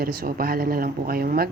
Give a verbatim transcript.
So, bahala na lang po kayong mag